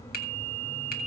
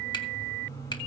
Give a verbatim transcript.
(no speech)